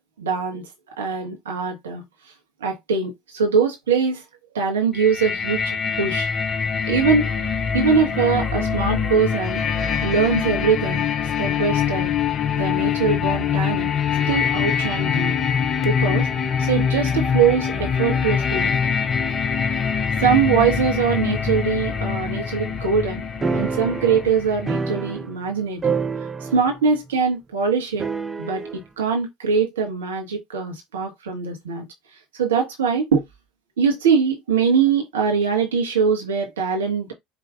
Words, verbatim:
dance, and art, uh, acting. So those plays, talent gives a huge push. Even even if a, a smart person learns everything step by step, the natural born talent still outshines them because so it just flows effortlessly. Some voices are naturally uh, naturally golden, and some creators are naturally imaginative. Smartness can polish it, but it can't create the magic uh, spark from the snatch. So that's why you see many uh, reality shows where talent